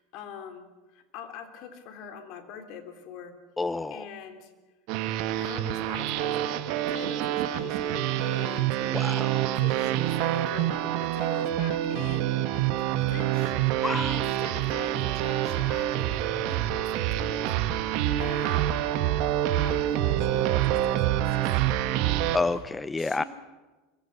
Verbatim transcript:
Um, I I've cooked for her on my birthday before, Oh. and her response was potatoes are spicy, and Wow. so she decided to bring the potatoes back in the fridge, and instead of throwing in the trash and not giving me the rest of the tomato, um, I I wanted to just use it as a soup. Okay, yeah, I